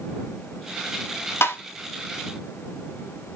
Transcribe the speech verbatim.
(no speech)